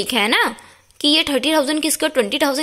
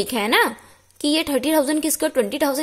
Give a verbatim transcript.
लिखा है ना कि ये थर्टी थाउजेंड किसका ट्वेंटी थाउजेंड